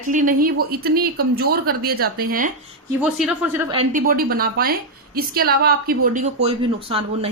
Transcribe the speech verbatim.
नहीं, वो इतनी कमजोर कर दिए जाते हैं कि वो सिर्फ और सिर्फ एंटीबॉडी बना पाए, इसके अलावा आपकी बॉडी को कोई भी नुकसान वो नहीं